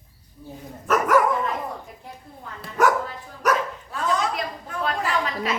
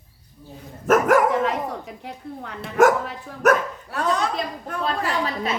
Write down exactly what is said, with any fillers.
จะไลฟ์สดกันแค่ครึ่งวันนะคะเพราะว่าช่วงเราจะไปเตรียมอุปกรณ์ข้าวมันไก่